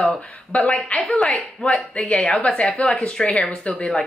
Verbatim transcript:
So, but like, I feel like, what, yeah, yeah, I was about to say, I feel like his straight hair would still be like